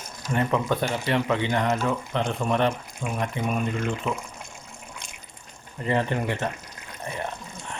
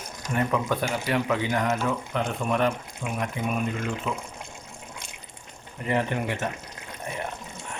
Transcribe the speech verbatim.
Ano yung pampasarap yan pag hinahalo para sumarap ng ating mga niluluto. Lagyan natin ng gata. Ayan.